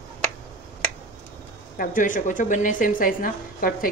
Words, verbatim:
આપ જોઈ શકો છો બંને સેમ સાઈઝના કટ થઈ